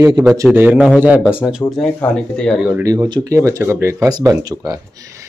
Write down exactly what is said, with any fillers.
है कि बच्चे देर ना हो जाए, बस ना छूट जाए। खाने की तैयारी ऑलरेडी हो चुकी है, बच्चों का ब्रेकफास्ट बन चुका है।